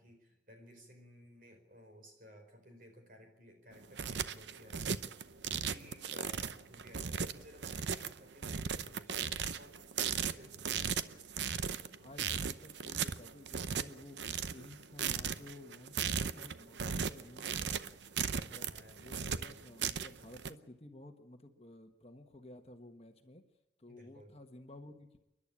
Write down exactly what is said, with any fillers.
कि रणवीर सिंह ने अ, उसका कपिल देव का कैरेक्टर कैरेक्टर किया है कि मुझे लगता है कि कपिल हाँ ये मतलब वो जो कपिल देव है वो फिल्म था वहाँ जो लॉन्च मतलब भारत का स्थिति बहुत मतलब प्रमुख हो गया था वो मैच में। तो वो था जिम्बाब्वे की